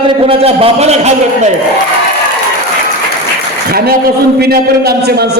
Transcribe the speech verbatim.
कोणाच्या बापाला घाबरत नाही. खाण्यापासून पिण्यापर्यंत आमचे माणसं